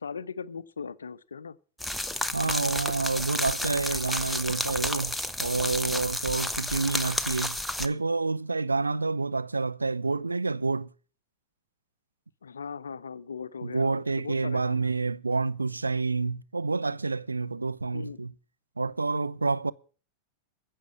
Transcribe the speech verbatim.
सारे ticket books हो जाते हैं उसके, है ना? हाँ वो लगता है गाना बोलता है वो, और तो कितनी मस्ती है। मेरे को उसका एक गाना तो बहुत अच्छा लगता है, गोट नहीं क्या, गोट। हाँ हाँ हाँ, गोट हो गया, गोटे उसके बहुत के सारे बाद गाने हैं। में बॉर्न टू शाइन, वो बहुत अच्छे लगते हैं मेरे को, दो सॉन्ग हम्म, उसके। और तो और प्रॉपर